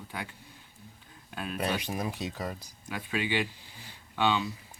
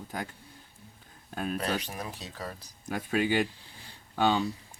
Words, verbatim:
attack. And vanishing them key cards. That's pretty good. Um,